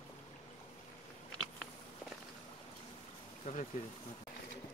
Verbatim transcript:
قبل كده